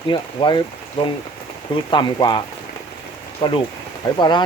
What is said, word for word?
เนี่ยไว้ตรงคือต่ำกว่ากระดูกไหปลาร้า